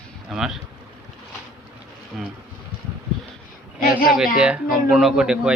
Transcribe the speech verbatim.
আমাৰ এ চাগে এতিয়া সম্পূৰ্ণকৈ দেখুৱাই